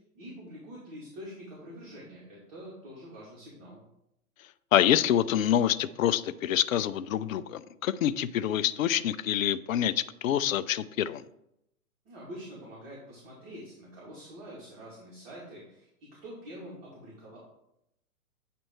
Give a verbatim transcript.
и публикуют ли источник опровержения. Это тоже важный сигнал. А если вот новости просто пересказывают друг друга, как найти первоисточник или понять, кто сообщил первым? Ну, обычно помогает посмотреть, на кого ссылаются разные сайты и кто первым опубликовал.